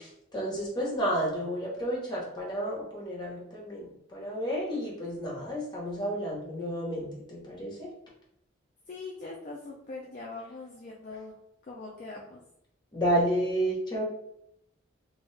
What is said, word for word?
Entonces, pues nada, yo voy a aprovechar para poner algo también para ver y pues nada, estamos hablando nuevamente, ¿te parece? Sí, ya está súper, ya vamos viendo cómo quedamos. Dale, chao.